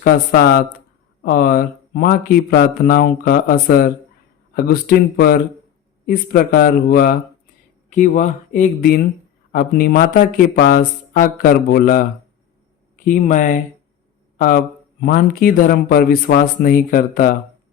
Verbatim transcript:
का साथ और माँ की प्रार्थनाओं का असर अगुस्टीन पर इस प्रकार हुआ कि वह एक दिन अपनी माता के पास आकर बोला कि मैं अब मानकी धर्म पर विश्वास नहीं करता।